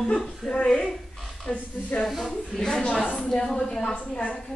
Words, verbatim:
Oui, c'est tout ça.